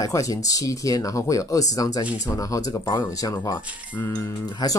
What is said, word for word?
百块钱七天，然后会有二十张占星抽，然后这个保养箱的话，嗯，还算